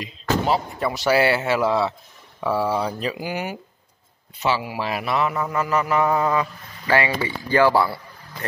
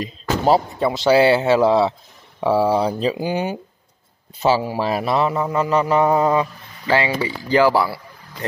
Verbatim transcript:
móc trong xe hay là uh, những phần mà nó nó nó nó nó đang bị dơ bẩn